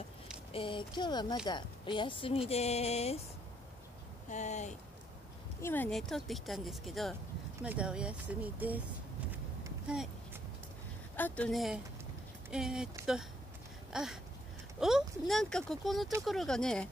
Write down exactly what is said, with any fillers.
えー、今日はまだお休みです。はい、今ね撮ってきたんですけど、まだお休みです。はい、あとねえー、っとあおなんかここのところがね